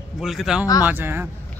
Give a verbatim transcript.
बोल के था हम आ जाए हैं।